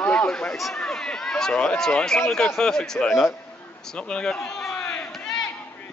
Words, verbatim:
Look, look, Max. It's alright, it's alright. It's not going to go perfect today. No. It's not going to go...